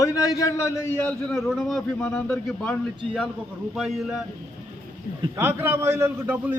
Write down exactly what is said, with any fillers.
పోయిన ఐదేళ్లలో ఇవ్వాల్సిన రుణమాఫీ మనందరికీ బాండ్లు ఇచ్చి ఇవాళకు ఒక రూపాయి ఇలా డాక్రా మహిళలకు డబ్బులు